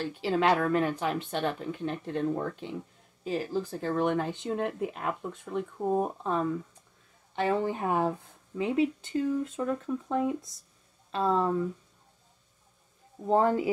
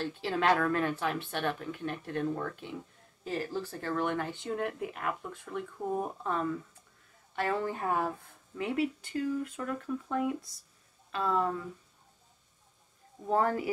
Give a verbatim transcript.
like in a matter of minutes I'm set up and connected and working. It looks like a really nice unit. The app looks really cool. Um, I only have maybe two sort of complaints. Um, one is